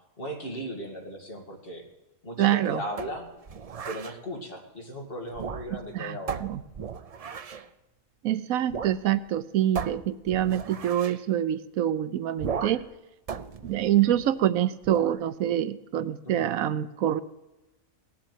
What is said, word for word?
un equilibrio en la relación, porque mucha gente Claro. habla, pero no escucha, y ese es un problema muy grande que hay ahora. Exacto, exacto, sí, definitivamente yo eso he visto últimamente, e incluso con esto, no sé, con esta am,